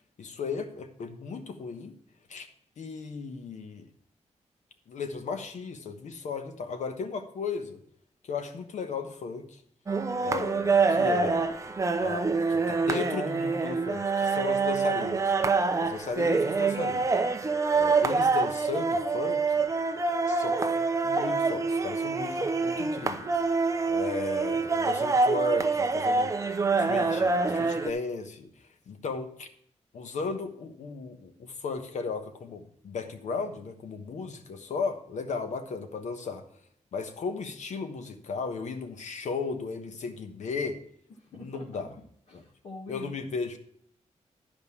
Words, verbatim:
Isso aí é, é- é muito ruim. E letras machistas, misóginas e tal. Agora tem uma coisa que eu acho muito legal do funk, que é a, que tá dentro do mundo do funk, que são as dançarinas. As dançarinas e os dançarinos. Eles dançando funk são muito fodas, cara, são muito, muito incríveis. É, dançando twerk, fazendo street, street dance. Então, usando o, o, o funk carioca como background, né, como música só, legal, bacana pra dançar. Mas como estilo musical, eu ir num show do M C Guimê, não dá. Eu não Ouvi. me vejo.